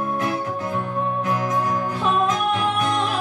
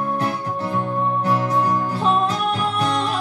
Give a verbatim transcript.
(no speech)